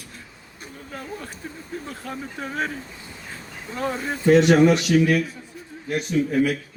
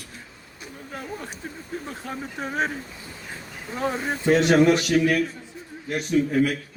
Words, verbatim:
Ercanlar şimdi Dersim Emek